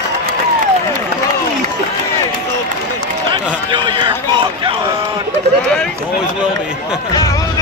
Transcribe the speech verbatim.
That's still your fault, Calhoun. Always will be.